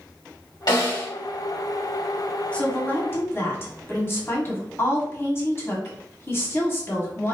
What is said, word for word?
So the lad did that, but in spite of all the pains he took, he still spilled one